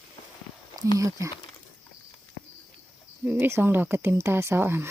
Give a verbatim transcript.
นี่ครับจ้ะวิสองดอกกระติมตาสาวอ่ำ